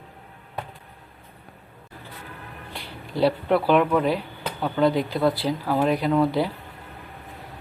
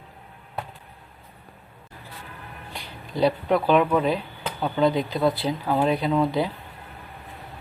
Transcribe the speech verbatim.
ল্যাপটপটা খোলার পরে আপনারা দেখতে পাচ্ছেন আমার এখানের মধ্যে